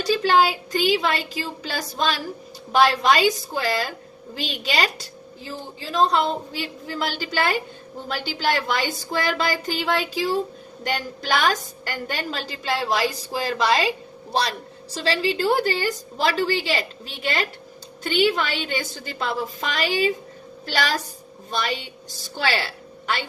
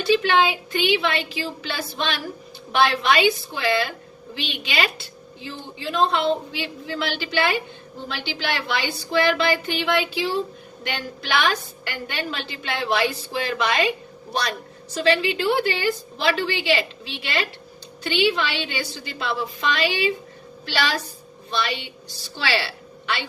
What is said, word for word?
multiply three y cube plus one by y square, we get, you you know how we, we multiply? We multiply y square by three y cube, then plus, and then multiply y square by one. So when we do this, what do we get? We get three y raised to the power five plus y square. I